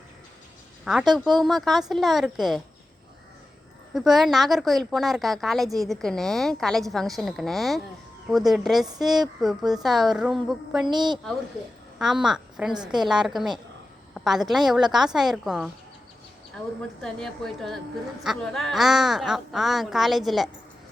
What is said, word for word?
ஆட்டோக்கு போகுமா? காசு இல்லை அவருக்கு. இப்போ நாகர்கோவில் போனால் இருக்கா காலேஜ் இதுக்குன்னு, காலேஜ் ஃபங்க்ஷனுக்குன்னு புது ட்ரெஸ்ஸு, பு புதுசாக ஒரு ரூம் புக் பண்ணி அவருக்கு, ஆமாம் ஃப்ரெண்ட்ஸ்க்கு எல்லாருக்குமே. அப்போ அதுக்கெலாம் எவ்வளோ காசு ஆகிருக்கும்? அவர் மட்டும் தனியாக போயிட்டு ஆ ஆ காலேஜில்